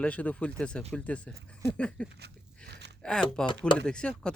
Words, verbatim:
শুধু ফুলতেছে ফুলতেছে ফুলে দেখছো কত